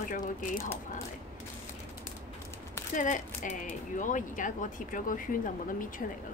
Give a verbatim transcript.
我咗個幾何翻嚟。即係咧誒，如果我而家個貼咗個圈就冇得搣出嚟噶啦。